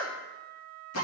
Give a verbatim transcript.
(no speech)